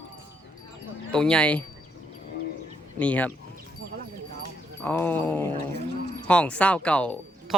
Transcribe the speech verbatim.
ตัวใหญ่นี่ครับอ๋อห้องเศร้าเก่า